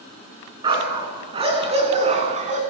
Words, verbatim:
(no speech)